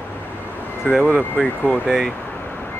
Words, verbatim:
Today was a pretty cool day.